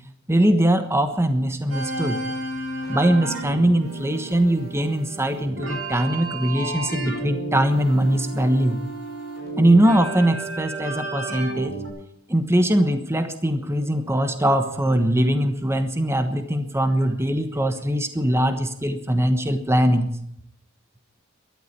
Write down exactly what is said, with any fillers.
Really, they are often misunderstood. By understanding inflation, you gain insight into the dynamic relationship between time and money's value. And you know, often expressed as a percentage, inflation reflects the increasing cost of uh, living, influencing everything from your daily groceries to large scale financial plannings.